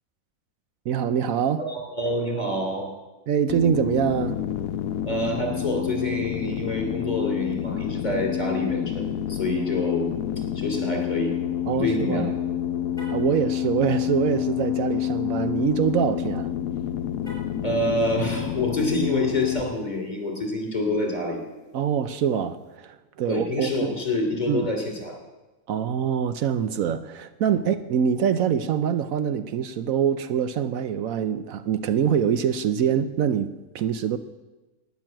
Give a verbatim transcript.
你好，你好，哦，你好，哎，最近怎么样？呃，还不错。最近因为工作的原因嘛，一直在家里远程，所以就休息的还可以。你哦，最近怎么样？是吗？啊，我也是，我也是，我也是在家里上班。你一周多少天啊？呃，我最近因为一些项目的原因，我最近一周都在家里。哦，是吗？对，我对，平时我们我我，是一周都在嗯，线下。哦，这样子。那哎，你你在家里上班的话，那你平时都除了上班以外，啊，你肯定会有一些时间。那你平时都